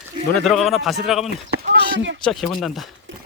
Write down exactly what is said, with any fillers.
논에 들어가거나 밭에 들어가면 진짜 개운난다.